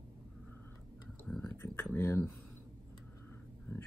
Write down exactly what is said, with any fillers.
And I can come in.